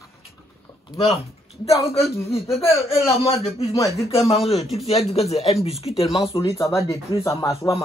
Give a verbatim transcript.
Non, donc que tu dis, c'est qu'elle a mangé depuis moi, elle dit qu'elle mange le truc, si elle dit que c'est un biscuit tellement solide, ça va détruire sa mâchoire.